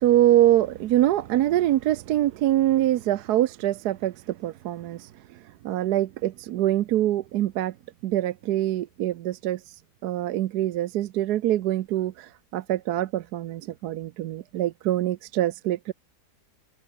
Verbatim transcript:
So, you know, another interesting thing is uh, how stress affects the performance. Uh, like it's going to impact directly if the stress uh, increases, it's directly going to affect our performance, according to me. Like chronic stress, literally.